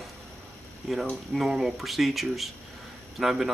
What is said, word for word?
you know, normal procedures. And I've been